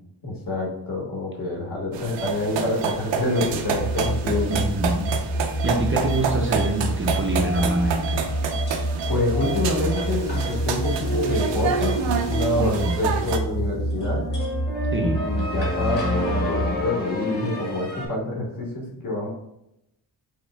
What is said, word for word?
Exacto, como que dejar de pensar en la representación de lo que te estés haciendo. ¿Y a ti qué te gusta hacer en tu tiempo libre normalmente? Pues últimamente estoy un poquito de deporte, no, estoy en la universidad. Sí. Y ya estaba como, como, como, como, como, como, como, como, como, como, como, como, como, como,